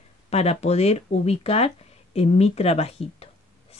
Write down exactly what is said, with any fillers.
para poder ubicar en mi trabajito.